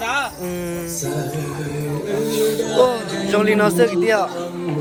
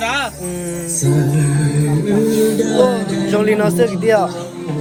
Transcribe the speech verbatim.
哦，手里拿这个掉。